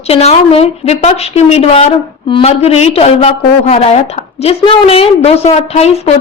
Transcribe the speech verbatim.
चुनाव में विपक्ष की उम्मीदवार मार्गरेट अल्वा को हराया था, जिसमें उन्हें दो सौ अट्ठाईस